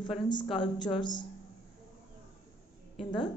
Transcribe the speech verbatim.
different sculptures in the